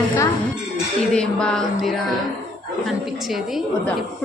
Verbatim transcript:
ఇదేం బాగుందిరా అనిపించేది.